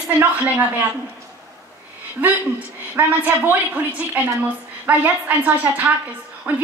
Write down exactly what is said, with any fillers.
Liste noch länger werden. Wütend, weil man sehr wohl die Politik ändern muss, weil jetzt ein solcher Tag ist.